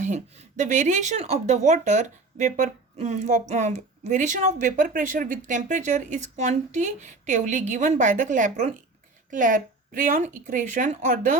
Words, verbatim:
आहे. The variation of the water vapour variation of vapour pressure with temperature is quantitatively given by the क्लॅप्रॉन क्लॅप्रेयॉन equation और the